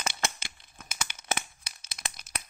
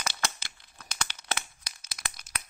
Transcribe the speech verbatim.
(no speech)